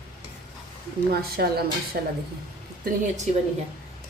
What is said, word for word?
माशाल्लाह माशाल्लाह, देखिए कितनी ही अच्छी बनी है।